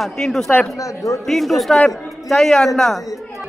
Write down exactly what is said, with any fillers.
तीन to stipe तीन to stipe चाहिए अन्ना।